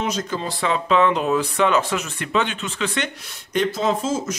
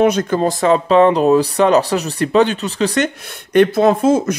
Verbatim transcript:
j'ai commencé à peindre ça. Alors ça, je sais pas du tout ce que c'est. Et pour info, je